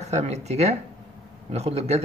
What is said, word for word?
فمن اتجاه بناخد له الجذر